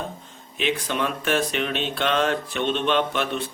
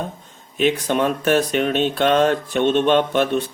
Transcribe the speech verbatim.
एक समांतर श्रेणी का चौदहवां पद उसके